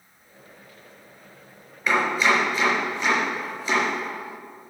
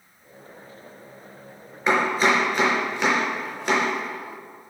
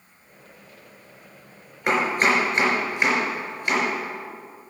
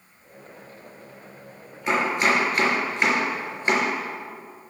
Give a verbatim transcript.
(no speech)